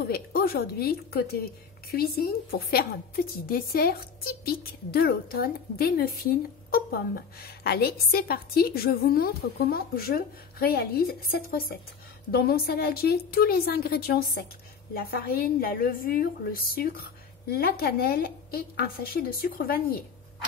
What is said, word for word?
Aujourd'hui, côté cuisine, pour faire un petit dessert typique de l'automne, des muffins aux pommes. Allez, c'est parti, je vous montre comment je réalise cette recette. Dans mon saladier, tous les ingrédients secs, la farine, la levure, le sucre, la cannelle et un sachet de sucre vanillé.